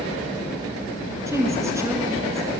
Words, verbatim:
Senza schiodi.